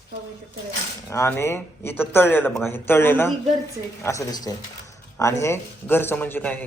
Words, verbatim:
आणि इथं तळलेलं बघा, हे तळलेलं असं दिसतंय. आणि हे घरचं म्हणजे काय, हे